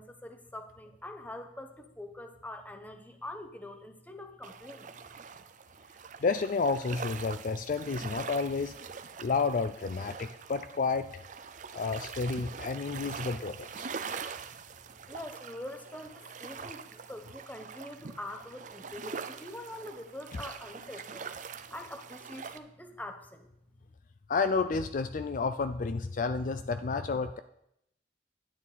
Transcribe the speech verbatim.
unnecessary suffering and help us to focus our energy on growth instead of complaints. Destiny also shows us that strength is not always loud or dramatic, but quiet, uh, steady, and invisible progress. Yes, real strength is seen in people who continue to act with integrity even when the results are uncertain and appreciation is absent. I notice destiny often brings challenges that match our